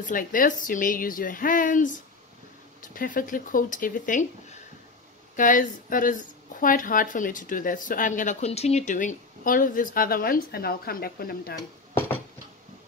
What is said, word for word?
It's like this. You may use your hands to perfectly coat everything. Guys, that is quite hard for me to do that, so I'm gonna continue doing all of these other ones and I'll come back when I'm done.